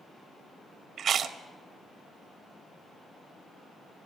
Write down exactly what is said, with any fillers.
(no speech)